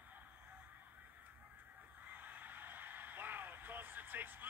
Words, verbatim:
Wow, Costa takes